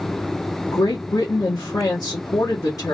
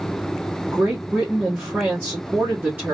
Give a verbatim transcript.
Great Britain and France supported the Turks.